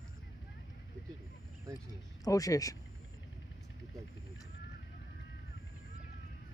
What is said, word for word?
О, शेष